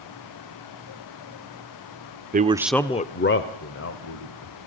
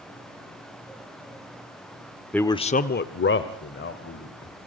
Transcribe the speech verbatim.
They were somewhat rough in outward